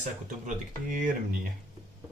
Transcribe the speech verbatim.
كتب له كتير منيح.